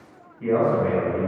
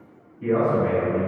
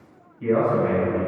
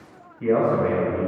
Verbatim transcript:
He also made a leap